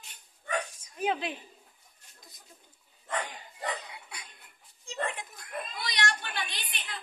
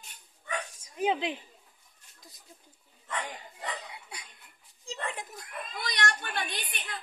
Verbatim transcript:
Saya be. Ibu dah. Oh ya, aku bagi sih.